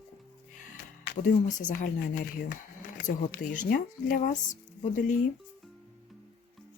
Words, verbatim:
Подивимося загальну енергію цього тижня для вас, водолії.